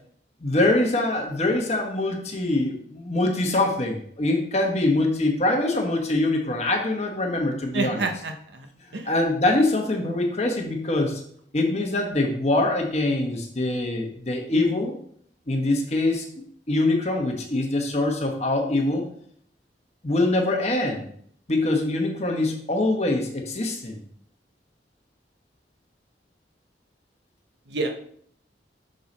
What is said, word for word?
There is a there is a multi multi something. It can be multi primus or multi unicorn. I do not remember, to be honest. And that is something very crazy because it means that the war against the the evil, in this case Unicron, which is the source of all evil, will never end because Unicron is always existing. Yeah,